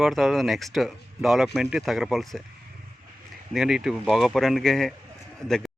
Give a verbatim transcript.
తర్వాత next development తగరపల్సే, ఎందుకంటే ఇటు భోగాపురానికి దగ్గర